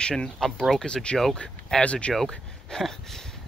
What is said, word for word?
I'm broke as a joke, as a joke.